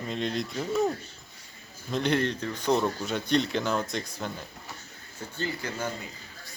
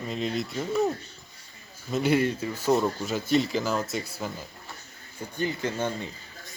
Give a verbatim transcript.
мілілітрів, ну, мілілітрів сорок уже тільки на оцих свиней. Це тільки на них.